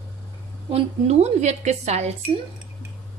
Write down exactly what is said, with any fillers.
Und nun wird gesalzen.